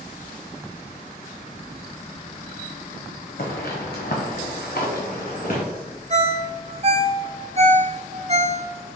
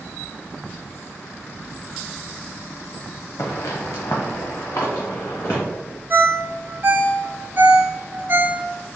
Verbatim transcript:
(no speech)